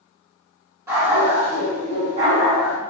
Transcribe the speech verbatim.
(no speech)